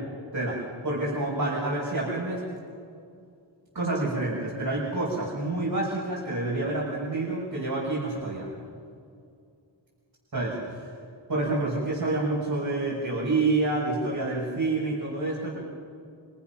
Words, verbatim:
Porque es como, vale, a ver si aprendes cosas diferentes, pero hay cosas muy básicas que debería haber aprendido que llevo aquí y no sabía. ¿Sabes? Por ejemplo, sí que sabía mucho de teoría, de historia del cine y todo esto,